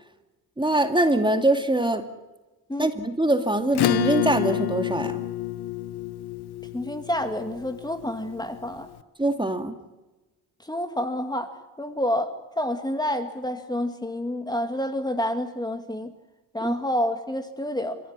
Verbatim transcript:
那那你们就是那你们租的房子平均价格是多少呀？平均价格，你说租房还是买房啊？租房。租房的话，如果像我现在住在市中心，呃，住在鹿特丹的市中心，然后是一个 studio，